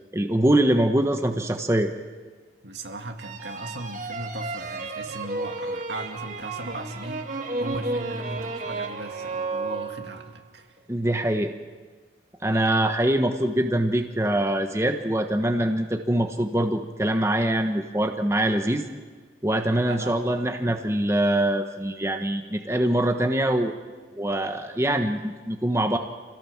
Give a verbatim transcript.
القبول اللي موجود اصلا في الشخصيه. بصراحة كان كان أصلا فيلم طفرة، يعني تحس إن هو قعد مثلا بتاع سبع سنين هو الفيلم اللي أنت بتتفرج عليه بس هو واخد عقلك. دي حقيقة. انا حقيقي مبسوط جدا بيك يا زياد، واتمنى ان انت تكون مبسوط برضو بالكلام معايا، يعني الحوار كان معايا لذيذ. واتمنى ان شاء أنا الله ان احنا في ال في ال يعني نتقابل مرة تانية و- ويعني نكون مع بعض.